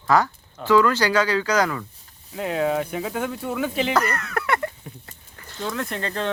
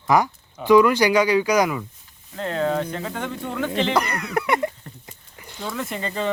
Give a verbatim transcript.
हा चोरून शेंगा काय विकत आणून? नाही शेंगा तसं मी चोरूनच केलेली चोरूनच शेंगा